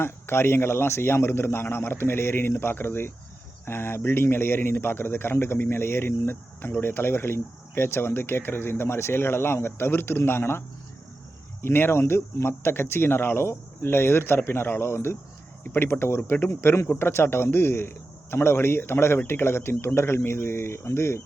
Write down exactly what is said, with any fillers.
காரியங்களெல்லாம் செய்யாமல் இருந்திருந்தாங்கன்னா, மரத்து மேலே ஏறி நின்று பார்க்குறது, பில்டிங் மேலே ஏறி நின்று பார்க்குறது, கரண்ட் கம்பி மேலே ஏறி நின்று தங்களுடைய தலைவர்களின் பேச்சை வந்து கேட்குறது, இந்த மாதிரி செயல்களெல்லாம் அவங்க தவிர்த்திருந்தாங்கன்னா இந்நேரம் வந்து மற்ற கட்சியினராலோ இல்லை எதிர்த்தரப்பினராலோ வந்து இப்படிப்பட்ட ஒரு பெரும் பெரும் குற்றச்சாட்டை வந்து தமிழக வழி தமிழக வெற்றி கழகத்தின் தொண்டர்கள் மீது வந்து